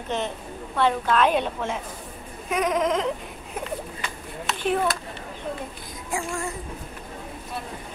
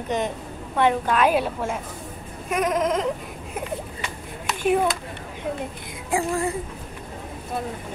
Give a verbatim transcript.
ke baru kaya lah pula. Yo, emang.